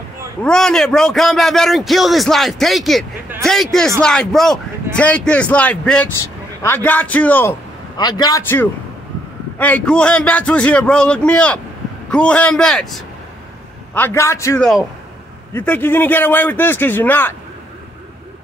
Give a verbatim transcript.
Run it, bro. Combat veteran, kill this life. Take it. Take this life, bro. Take this life, bitch. I got you, though. I got you. Hey, Cool Hand Bets was here, bro. Look me up. Cool Hand Bets. I got you, though. You think you're going to get away with this? Because you're not.